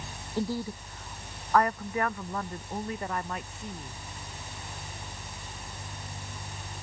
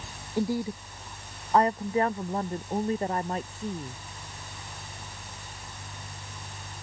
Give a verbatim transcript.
Indeed, I have come down from London only that I might see you.